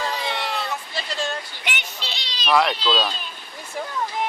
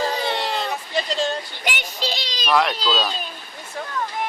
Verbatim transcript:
La spiaggia della Cina. Ah, eccola.